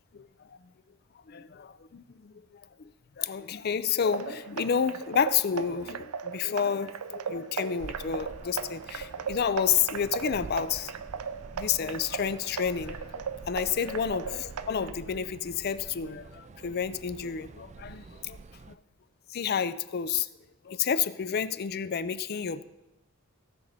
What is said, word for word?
Okay, so you know, back to before you came in with your this thing, you know, I was we were talking about this uh, strength training, and I said one of one of the benefits it helps to prevent injury. See how it goes. It helps to prevent injury by making your